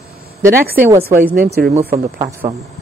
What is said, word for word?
The next thing was for his name to be removed from the platform.